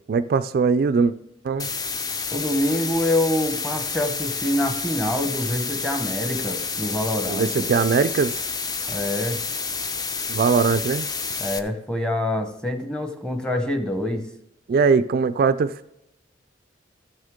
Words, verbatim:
Como é que passou aí o domingo? O domingo eu passei a assistir na final do V C T Américas, do Valorant. V C T Américas? É, Valorant, né? é, foi a Sentinels contra a G dois. E aí, como, é- qual é o teu